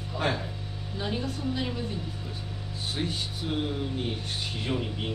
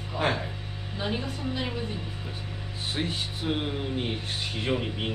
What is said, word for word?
はい、何がそんなにむずいんですか？水質に非常に敏